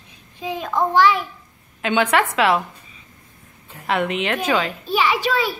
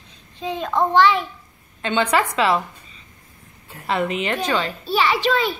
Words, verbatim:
J O Y. And what's that spell? Aaliyah Joy. Yeah, Joy.